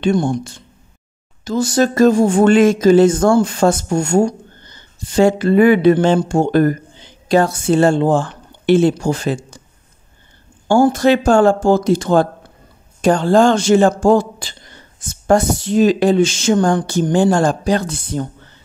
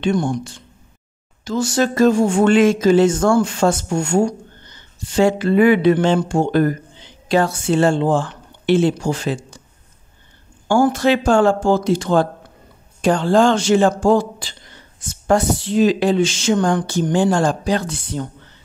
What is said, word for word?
du monde. Tout ce que vous voulez que les hommes fassent pour vous, faites-le de même pour eux, car c'est la loi et les prophètes. Entrez par la porte étroite, car large est la porte, spacieux est le chemin qui mène à la perdition,